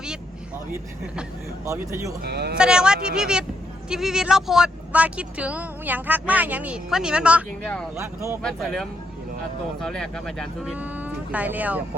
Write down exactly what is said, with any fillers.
วิทย์ปอวิทย์ปอวิทยุแสดงว่าที่พี่วิทย์ที่พี่วิทย์เราโพสต์ว่าคิดถึงอย่างทักมากอย่างนี้เพื่อนนี่มันบอกจริงแล้วมันจะเริ่มตัวเขาแรกกับอาจารย์สุวิทย์ตายแล้ว